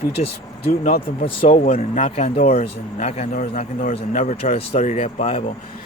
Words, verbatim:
We just do nothing but soul winning, knock on doors and knock on doors, knock on doors, and never try to study that Bible.